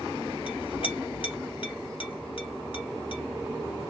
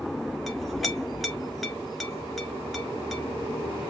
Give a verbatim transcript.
(no speech)